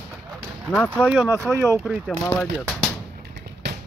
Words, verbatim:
На свое, на свое укрытие, молодец.